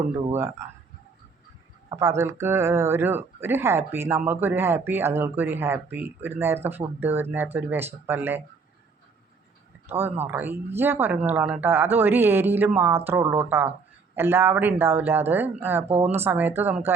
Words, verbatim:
കൊണ്ടുപോവുക. അപ്പോൾ അതുകൾക്ക് ഒരു ഒരു ഹാപ്പി, നമ്മൾക്കൊരു ഹാപ്പി, അതുകൾക്കൊരു ഹാപ്പി. ഒരു നേരത്തെ ഫുഡ്, ഒരു നേരത്തെ ഒരു വിശപ്പല്ലേ. എത്ര നിറയെ കുരങ്ങുകളാണ് കേട്ടോ. അത് ഒരു ഏരിയയിൽ മാത്രമേ ഉള്ളൂ കേട്ടോ, എല്ലാവിടെയും ഉണ്ടാവില്ല. അത് പോകുന്ന സമയത്ത് നമുക്ക്